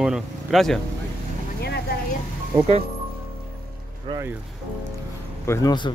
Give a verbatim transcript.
Bueno, gracias. Mañana estará bien. Ok. Rayos. Pues no sé.